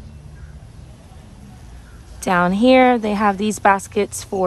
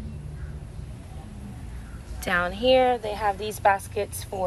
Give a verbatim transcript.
Down here, they have these baskets for